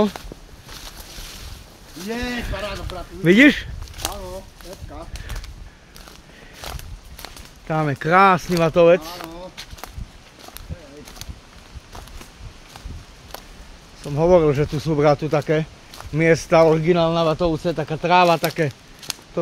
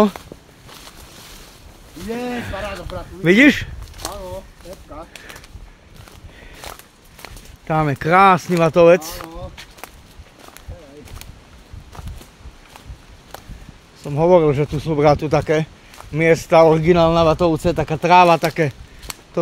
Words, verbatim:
Je, paráda, brat. Vidíš? Ano, hezká. Tam je krásný vatovec. Ano. Som hovoril, že tu sú bratu také miesta originálna vatovce, taká tráva také.